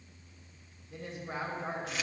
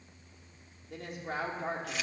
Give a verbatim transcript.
Then his brow darkened.